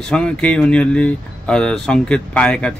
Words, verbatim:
सँग केही उनीहरूले संकेत पाएका थिए।